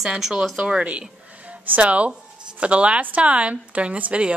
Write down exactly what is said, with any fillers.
central authority. So, for the last time during this video,